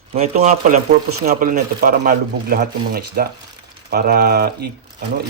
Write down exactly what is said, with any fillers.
No, ito nga pala, purpose nga pala nito para malubog lahat ng mga isda. Para i, ano,